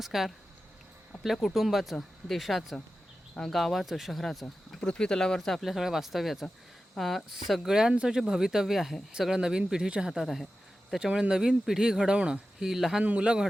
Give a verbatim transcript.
नमस्कार. आपल्या कुटुंबाचं, देशाचं, गावाचं, शहराचं, पृथ्वी तलावरचं, आपल्या सगळ्या वास्तव्याचं, सगळ्यांचं जे भवितव्य आहे सगळं नवीन पिढीच्या हातात आहे. त्याच्यामुळे नवीन पिढी घडवणं ही लहान मुलं